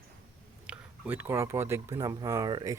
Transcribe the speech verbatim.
wait করার পর দেখবেন আপনার